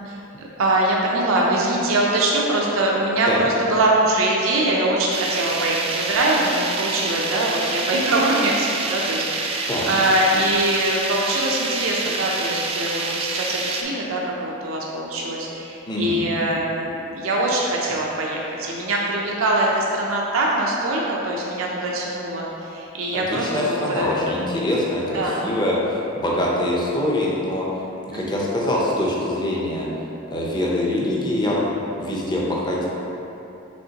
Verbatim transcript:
А, я поняла. Извините, я уточню просто. У меня Да. просто была тоже идея, я очень хотела поехать в Израиль, но не получилось, да. Вот я поехала в Мексику, да, то есть. Ага. А, и получилось интересно, да, то есть, э, вот вы сейчас объяснили, да, как вот у вас получилось. И, Мгм. э, я очень хотела поехать, и меня привлекала эта страна так настолько, то есть меня туда тянуло. И я просто Отличная вот, страна, очень э интересная, да. красивая, богатая историей, но, как я сказал, с точки зрения, э, веры и религии я везде походил.